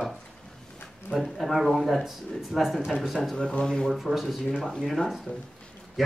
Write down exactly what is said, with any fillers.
But am I wrong that it's less than ten percent of the Colombian workforce is unionized? Or?